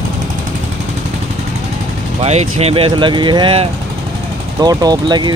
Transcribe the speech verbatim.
भाई छः बेस लगी है, दो टॉप लगी